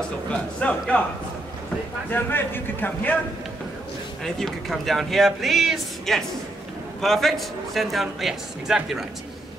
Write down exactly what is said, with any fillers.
So, yeah. Selma, if you could come here. And if you could come down here, please. Yes. Perfect. Send down. Yes, exactly right.